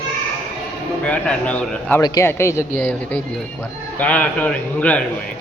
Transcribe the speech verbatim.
આપણે ક્યાં કઈ જગ્યાએ આવ્યો છે કહી દો એકવાર. કાંઠોર હિંગળાજમાં